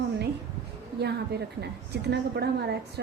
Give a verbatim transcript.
हमने यहाँ पे रखना है। जितना कपड़ा हमारा एक्स्ट्रा